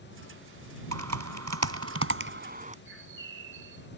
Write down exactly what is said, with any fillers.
(no speech)